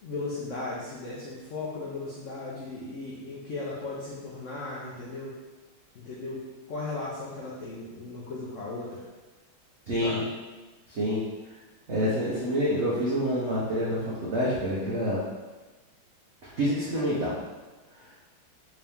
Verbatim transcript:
velocidade, se desse um foco na velocidade e em que ela pode se tornar, entendeu? Entendeu? Qual a relação que ela tem uma coisa com a outra? Sim, sim. É, você me lembrou, eu fiz uma matéria na faculdade, cara, que era física experimental.